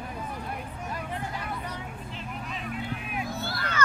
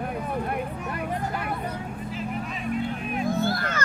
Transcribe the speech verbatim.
Nice, nice, nice, nice.